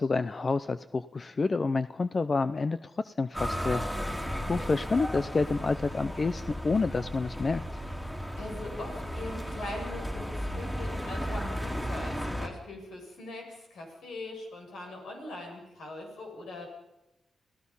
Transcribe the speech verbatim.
sogar ein Haushaltsbuch geführt, aber mein Konto war am Ende trotzdem fast leer. Wo verschwindet das Geld im Alltag am ehesten, ohne dass man es merkt? Also oft gehen kleine Beträge im Alltag unter, zum Beispiel für Snacks, Kaffee, spontane Online-Käufe oder